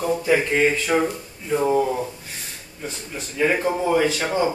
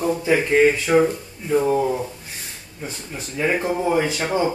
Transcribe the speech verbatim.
cóctel que yo lo, lo, lo señalé como el llamado